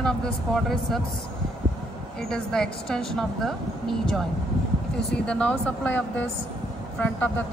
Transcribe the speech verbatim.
of this quadriceps, it is the extension of the knee joint. If you see the nerve supply of this front of the